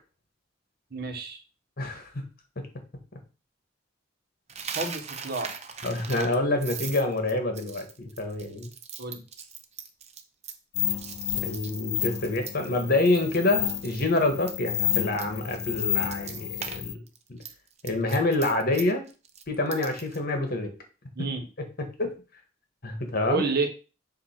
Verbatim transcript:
ماشي. حب استطلاع. انا هقول لك نتيجة مرعبة دلوقتي، فاهم يعني؟ قول. التست بيحصل مبدئيا كده الجنرال تاسك، يعني في العم... في ال... يعني المهام العادية في ثمانية وعشرين في المية بوتل نيك. تمام؟ قول ليه؟